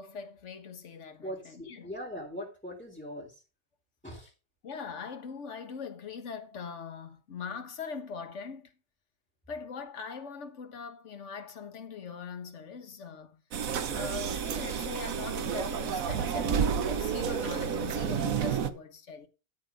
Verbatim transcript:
Perfect way to say that, my What's friend. Yes. yeah, yeah. What what is yours? Yeah, I do. I do agree that uh, marks are important. But what I want to put up, you know, add something to your answer is uh, uh, students, they are not pressurized with zero, like zero knowledge or zero interest towards study.